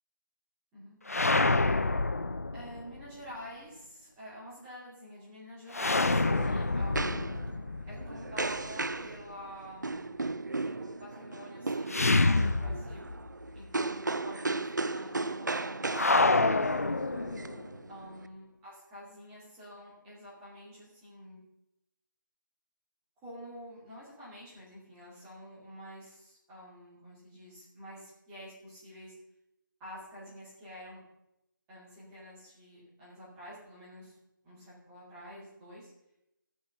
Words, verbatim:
Uhum. É, Minas Gerais, é uma cidadezinha de Minas Gerais, é contada pela, pelo patrimônio assim, do Brasil, então as casinhas são exatamente assim, como, não exatamente, mas enfim, elas são o mais, ahn, como se diz, mais fiéis possíveis às casinhas que eram an- centenas de anos atrás, pelo menos um século atrás, dois.